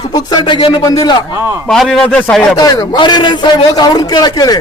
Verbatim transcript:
ಪುಕ್ಸಟ್ಟಾಗಿ ಏನು ಬಂದಿಲ್ಲ. ಮಾರಿರೋದೇ ಸಾಹೇಬ್ ಮಾರಿರೋದೇ ಸಾಹೇಬ್ ಹೋಗಿ ಅವ್ರನ್ನ ಕೇಳಕ್ ಹೇಳಿ.